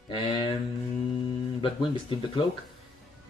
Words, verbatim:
Um, Black Wind, Steam the Cloak.